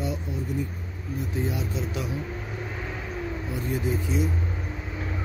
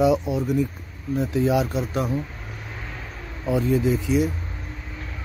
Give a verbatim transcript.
Organic में तैयार करता हूँ। और ये देखिए